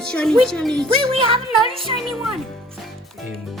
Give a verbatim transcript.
Shiny, wait, shiny. Wait, we have another shiny one. Um,